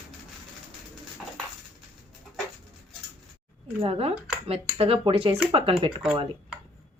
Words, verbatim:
ఇలాగా మెత్తగా పొడి చేసి పక్కన పెట్టుకోవాలి.